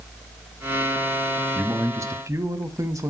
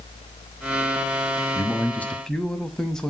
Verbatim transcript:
You mind just a few little things like